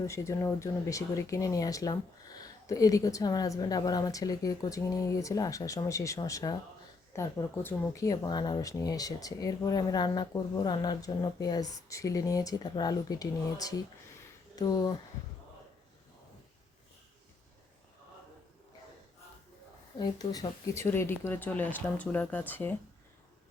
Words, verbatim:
তো সেজন্য ওর জন্য বেশি করে কিনে নিয়ে আসলাম। তো এদিকে হচ্ছে আমার হাজব্যান্ড আবার আমার ছেলেকে কোচিংয়ে নিয়ে গিয়েছিলো, আসার সময় সেই শসা তারপরে কচুমুখী এবং আনারস নিয়ে এসেছে। এরপরে আমি রান্না করব, রান্নার জন্য পেঁয়াজ ছিলে নিয়েছি, তারপর আলু কেটে নিয়েছি। তো এই তো সব কিছু রেডি করে চলে আসলাম চুলার কাছে।